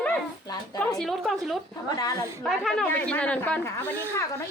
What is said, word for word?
ร้านกล้องสีรุดกล้องสีรุดธรรมดาไปข้าวน้องไปกินอันนั้นก่อนสวัสดีค่ะก่อน